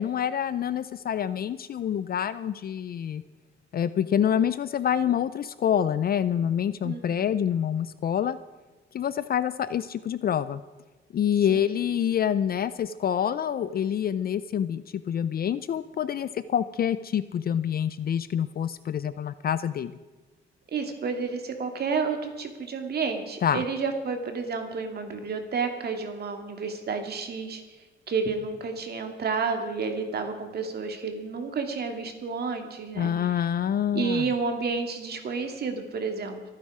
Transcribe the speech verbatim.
Não era não necessariamente um lugar onde eh, porque normalmente você vai em uma outra escola, né, normalmente é um Uhum. prédio, numa uma escola, que você faz essa esse tipo de prova. E ele Sim. ia nessa escola ou ele ia nesse ambi tipo de ambiente ou poderia ser qualquer tipo de ambiente, desde que não fosse, por exemplo, na casa dele? Isso, poderia ser qualquer outro tipo de ambiente. Tá. Ele já foi, por exemplo, em uma biblioteca de uma universidade X, que ele nunca tinha entrado e ele estava com pessoas que ele nunca tinha visto antes, né. E Ah. um ambiente desconhecido, por exemplo.